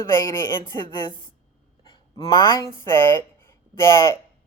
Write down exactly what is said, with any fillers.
Into this mindset that